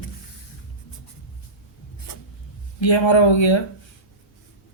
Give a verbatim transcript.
ये हमारा हो गया।